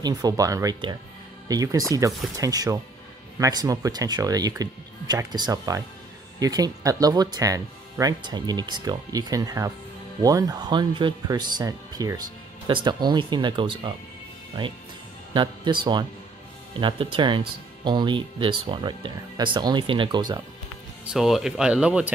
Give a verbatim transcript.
info button right there, that you can see the potential, maximum potential that you could jack this up by. You can, at level ten, rank ten unique skill, you can have one hundred percent pierce. That's the only thing that goes up, right? Not this one, and not the turns, only this one right there. That's the only thing that goes up. So if I level ten